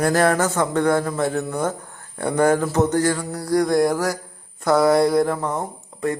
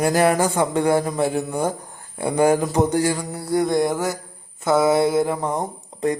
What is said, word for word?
അങ്ങനെയാണ് സംവിധാനം വരുന്നത്. എന്തായാലും പൊതുജനങ്ങൾക്ക് വേറെ സഹായകരമാവും.